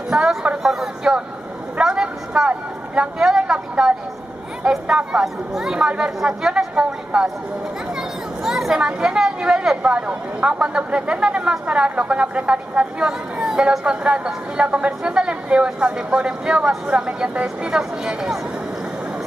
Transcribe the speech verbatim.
por corrupción, fraude fiscal, blanqueo de capitales, estafas y malversaciones públicas. Se mantiene el nivel de paro, aun cuando pretendan enmascararlo con la precarización de los contratos y la conversión del empleo estable por empleo basura mediante despidos y eres.